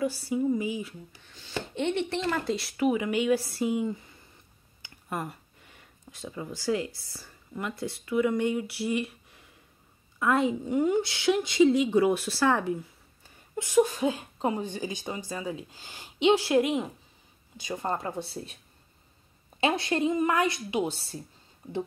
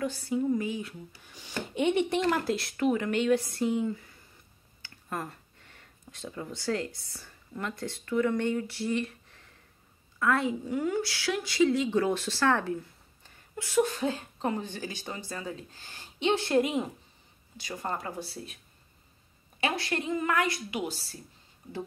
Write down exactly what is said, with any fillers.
grossinho mesmo. Ele tem uma textura meio assim, ó, vou mostrar pra vocês. Uma textura meio de, ai, um chantilly grosso, sabe? Um soufflé, como eles estão dizendo ali. E o cheirinho, deixa eu falar pra vocês, é um cheirinho mais doce do